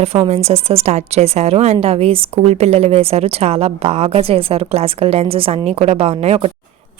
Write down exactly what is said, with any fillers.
పెర్ఫార్మెన్సెస్తో start చేశారు and అవి school పిల్లలు వేశారు. చాలా బాగా చేశారు. క్లాసికల్ డ్యాన్సెస్ అన్నీ కూడా బాగున్నాయి. ఒక